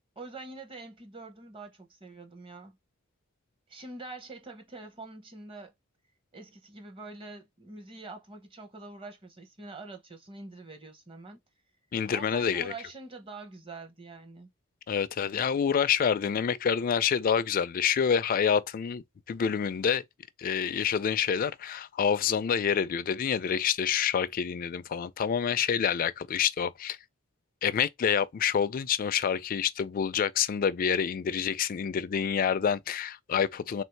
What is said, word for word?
O yüzden yine de M P dördümü daha çok seviyordum ya. Şimdi her şey tabii telefonun içinde, eskisi gibi böyle müziği atmak için o kadar uğraşmıyorsun. İsmini aratıyorsun, indiriveriyorsun hemen. O İndirmene de gerek yok. uğraşınca daha güzeldi yani. Evet, evet. Ya uğraş verdiğin, emek verdiğin her şey daha güzelleşiyor ve hayatının bir bölümünde e, yaşadığın şeyler hafızanda yer ediyor. Dedin ya direkt işte şu şarkıyı dinledim falan. Tamamen şeyle alakalı işte o emekle yapmış olduğun için o şarkıyı işte bulacaksın da bir yere indireceksin. İndirdiğin yerden iPod'una